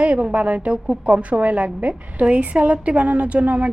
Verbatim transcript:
এবং বানাইতেও খুব কম সময় লাগবে। তো এই স্যালাডটি বানানোর জন্য আমার